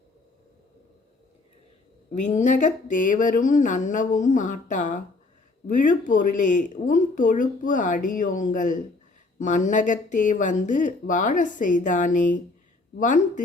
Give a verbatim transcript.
விண்ணகத் தேவரும் நன்னவும் மாட்டா விழுப்பொருளே உன் தொழுப்பு அடியோங்கள் மண்ணகத்தே வந்து வாழ செய்தானே வன்